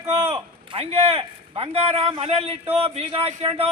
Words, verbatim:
ಹಂಗೆ ಬಂಗಾರ ಮನೆಯಲ್ಲಿಟ್ಟು ಬೀಗ ಹಾಕೊಂಡು